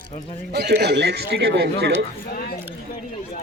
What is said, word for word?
কিছুটা লেগ স্টিকে বল ছিল।